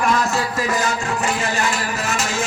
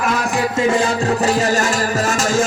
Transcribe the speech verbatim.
आकाशते बिलाद रुपया ले